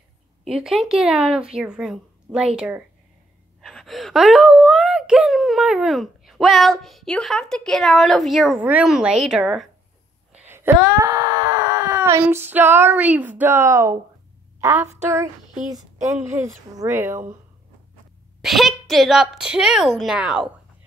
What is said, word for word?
You can get out of your room later. I don't want to get in my room. Well, you have to get out of your room later. Ah, I'm sorry, though. After he's in his room, picked it up too now.